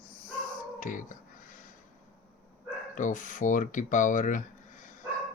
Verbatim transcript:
ठीक है, तो फोर की पावर